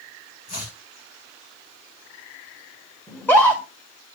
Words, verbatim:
(no speech)